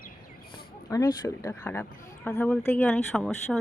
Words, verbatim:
অনেক শরীরটা খারাপ, কথা বলতে গিয়ে অনেক সমস্যা